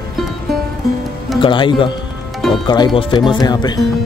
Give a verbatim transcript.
कढ़ाई का, और कढ़ाई बहुत फेमस है यहाँ पे।